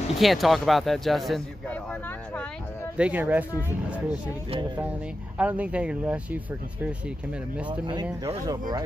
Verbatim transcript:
You can't talk about that, Justin. Hey, we're not trying to go they can arrest you for conspiracy to commit a felony. I don't think they can arrest you for conspiracy to commit a misdemeanor. Doors open right